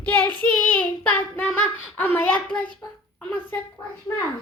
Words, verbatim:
Gelsin bak ama ama yaklaşma ama yaklaşma.